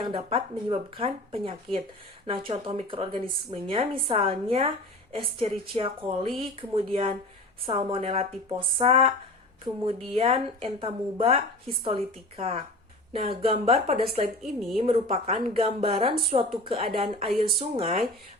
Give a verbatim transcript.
yang dapat menyebabkan penyakit. Nah, contoh mikroorganismenya misalnya Escherichia coli, kemudian Salmonella typhosa, kemudian Entamuba histolytica. Nah, gambar pada slide ini merupakan gambaran suatu keadaan air sungai